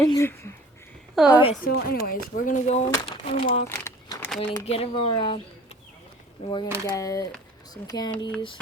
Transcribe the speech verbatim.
Okay, so anyways, we're gonna go on a walk. We're gonna get Aurora, and we're gonna get some candies.